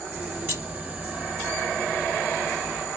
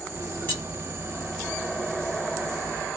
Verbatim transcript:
(no speech)